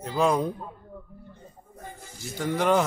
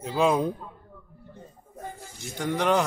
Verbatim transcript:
এবং জিতেন্দ্র